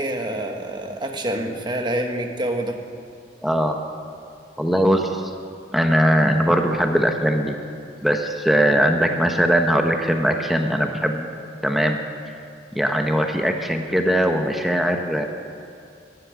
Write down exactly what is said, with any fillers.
آه، اكشن خيال علمي الجو ده. اه والله بص، انا انا برضو بحب الافلام دي. بس آه عندك مثلا هقول لك فيلم اكشن انا بحبه. تمام. يعني هو في اكشن كده ومشاعر